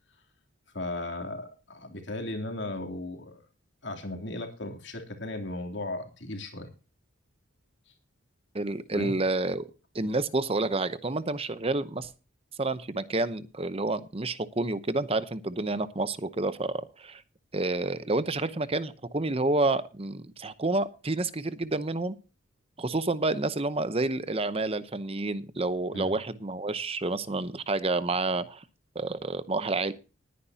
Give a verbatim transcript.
فبيتهيألي إن أنا لو عشان أتنقل أكتر في شركة تانية بموضوع تقيل شوية. ال ال فاهم؟ الناس، بص اقول لك على حاجه، طول ما انت مش شغال مثلا في مكان اللي هو مش حكومي وكده، انت عارف انت الدنيا هنا في مصر وكده، ف آه، لو انت شغال في مكان حكومي اللي هو م، في حكومه، في ناس كتير جدا منهم، خصوصا بقى الناس اللي هم زي العماله الفنيين، لو لو مم. واحد ما هوش مثلا حاجه معاه آه، مؤهل عالي،